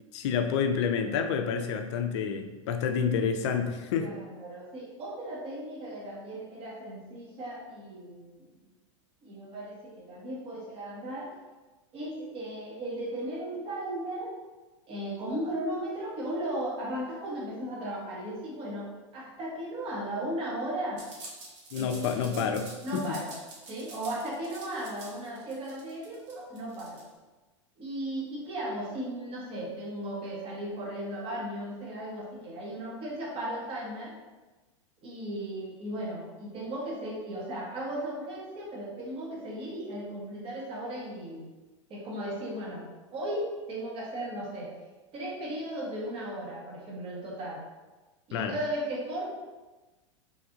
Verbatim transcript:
si la puedo implementar, porque parece bastante, bastante interesante. Claro, sí. Otra técnica que también era sencilla y, y me parece que también puede llegar a andar es eh, el de tener un timer eh, como un cronómetro que vos lo arrancás cuando empezás a trabajar y decís, bueno, hasta que no haga una hora, No, pa- no eh, paro. no paro, ¿sí? O hasta que no haga una cierta cantidad de tiempo, no paro. ¿Y, y qué hago? Si, no sé, tengo que salir corriendo al baño, no sé, algo así que hay una urgencia, paro el timer y, y bueno, y tengo que seguir, o sea, hago esa urgencia, pero tengo que seguir y al completar esa hora y es como decir, bueno, hoy tengo que hacer, no sé, tres periodos de una hora, por ejemplo, en total. Y cada Claro. vez que corro